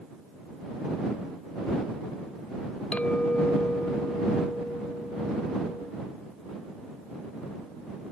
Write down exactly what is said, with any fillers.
(no speech)